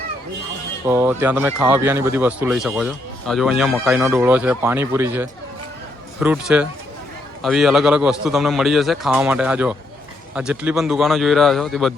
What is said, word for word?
તો ત્યાં તમે ખાવા પીવાની બધી વસ્તુ લઈ શકો છો. આ જો અહીંયા મકાઈનો ડોળો છે, પાણીપુરી છે, ફ્રૂટ છે, આવી અલગ અલગ વસ્તુ તમને મળી જશે ખાવા માટે. આ જો આ જેટલી પણ દુકાનો જોઈ રહ્યા છો તે બધી